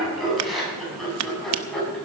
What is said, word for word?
(no speech)